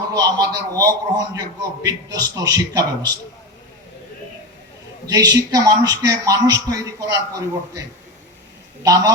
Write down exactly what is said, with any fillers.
হলো আমাদের অগ্রহণযোগ্য বিধ্বস্ত শিক্ষা ব্যবস্থা, যে শিক্ষা মানুষকে মানুষ তৈরি করার পরিবর্তে দানব